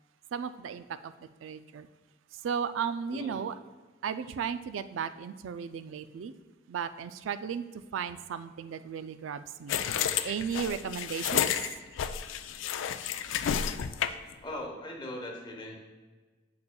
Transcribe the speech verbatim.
some of the impact of literature. So, um, you know, I've been trying to get back into reading lately, but I'm struggling to find something that really grabs me. Any recommendations? Oh, I know that feeling.